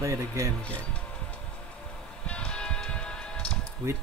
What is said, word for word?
play the game again with